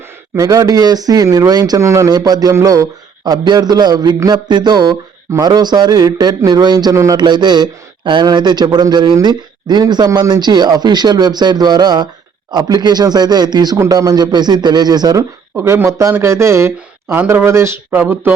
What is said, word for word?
Mega DSC నిర్వహించనున్న నేపథ్యంలో అభ్యర్థుల విజ్ఞప్తితో మరోసారి టెట్ నిర్వహించనున్నట్లయితే ఆయననైతే చెప్పడం జరిగింది. దీనికి సంబంధించి అఫీషియల్ వెబ్సైట్ ద్వారా అప్లికేషన్స్ అయితే తీసుకుంటామని చెప్పేసి తెలియజేశారు. ఓకే, మొత్తానికైతే ఆంధ్రప్రదేశ్ ప్రభుత్వం